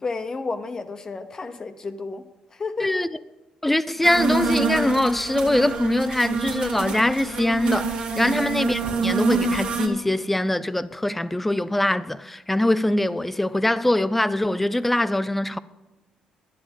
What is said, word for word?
对，因为我们也都是碳水之都。对对对，我觉得西安的东西应该很好吃。我有一个朋友，他就是老家是西安的，然后他们那边每年都会给他寄一些西安的这个特产，比如说油泼辣子，然后他会分给我一些。回家做了油泼辣子之后，我觉得这个辣椒真的超。